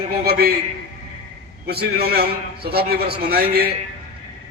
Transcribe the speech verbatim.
लोगों का भी कुछ ही दिनों में हम शताब्दी वर्ष मनाएंगे।